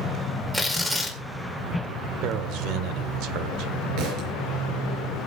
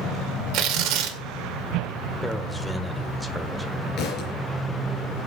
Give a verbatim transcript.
Carol's fin and it's hurt.